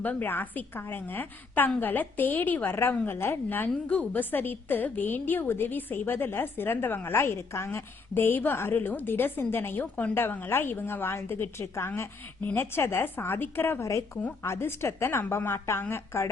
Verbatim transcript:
ராசிக்காரங்க தங்களை தேடி வர்றவங்களை நன்கு உபசரித்து வேண்டிய உதவி செய்வதுல சிறந்தவங்களா இருக்காங்க. தெய்வ அருளும் திட சிந்தனையும் கொண்டவங்களா இவங்க வாழ்ந்துகிட்டு இருக்காங்க. நினைச்சத சாதிக்கிற வரைக்கும் அதிர்ஷ்டத்தை நம்ப மாட்டாங்க.